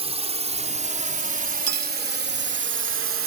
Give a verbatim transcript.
(no speech)